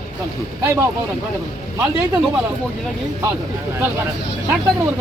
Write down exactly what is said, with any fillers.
काय भाव पाहू माल द्यायचा तुम्हाला हा चल टाक टाक